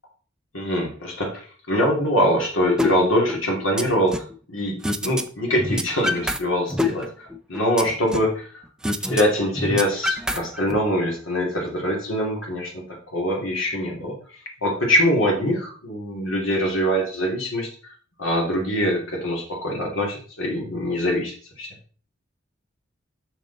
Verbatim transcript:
Мгм. Просто у меня вот бывало, что играл дольше, чем планировал, и, ну, никаких дел не успевал сделать. Но чтобы терять интерес к остальному или становиться раздражительным, конечно, такого еще не было. Вот почему у одних, м, людей развивается зависимость, а другие к этому спокойно относятся и не зависят совсем?